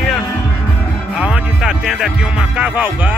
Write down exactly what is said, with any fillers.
Onde tá tendo aqui uma cavalgada.